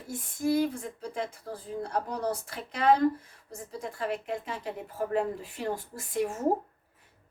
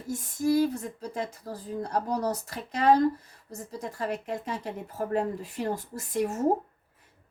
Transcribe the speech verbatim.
Ici, vous êtes peut-être dans une abondance très calme, vous êtes peut-être avec quelqu'un qui a des problèmes de finances ou c'est vous.